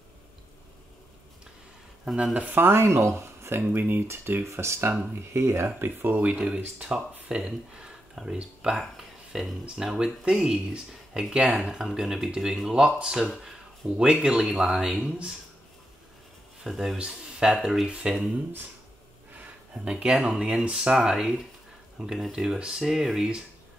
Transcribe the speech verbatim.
And then the final thing we need to do for Stanley here, before we do his top fin, are his back fins. Now with these, again, I'm going to be doing lots of wiggly lines for those feathery fins. And again on the inside, I'm going to do a series